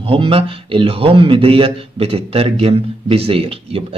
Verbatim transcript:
هم، الهم ديت بتترجم بزير، يبقى